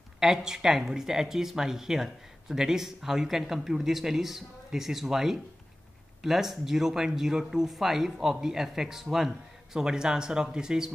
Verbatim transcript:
h time. What is the h is? Y here. So that is how you can compute this values. This is y plus zero point zero two five of the f x one. So what is the answer of this is